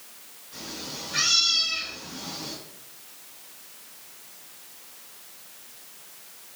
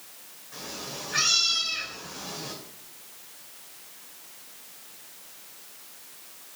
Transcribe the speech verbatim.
(no speech)